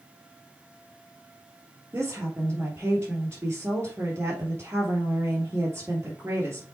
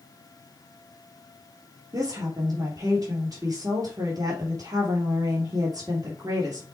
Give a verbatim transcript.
This happened to my patron to be sold for a debt of a tavern wherein he had spent the greatest